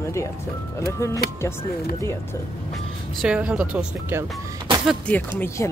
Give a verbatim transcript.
med det typ? Eller hur lyckas ni med det typ? Så jag hämtar två stycken. Jag tror att det kommer hjälpa.